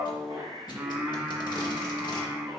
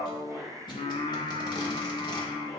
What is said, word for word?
(no speech)